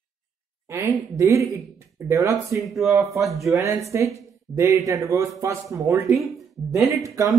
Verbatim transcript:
and there it develops into a first juvenile stage. There it undergoes first molting, then it comes